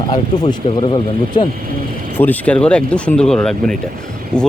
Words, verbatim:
আর একটু পরিষ্কার করে ফেলবেন, বুঝছেন? পরিষ্কার করে একদম সুন্দর করে রাখবেন। এটা